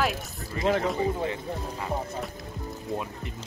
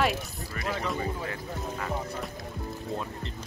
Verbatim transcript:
Nice. We want to go all the way to the one in